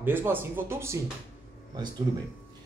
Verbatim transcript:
Mesmo assim, votou sim. Mas tudo bem.